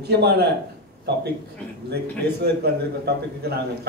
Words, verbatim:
முக்கியமான topic like பேசுவதற்கு வந்திருக்க டாபிக்கு நாங்கள்